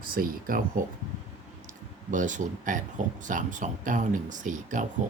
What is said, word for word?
สี่เก้าหกเบอร์ศูนย์ แปด หก สาม สอง เก้า หนึ่ง สี่ เก้า หก